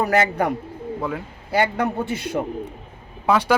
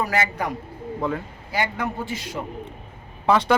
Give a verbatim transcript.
একদম বলেন একদম পঁচিশশো পাঁচটা